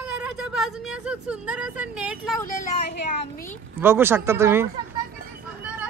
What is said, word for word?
घराच्या बाजूने असं सुंदर असं नेट लावलेलं आहे आम्ही, बघू शकता तुम्ही.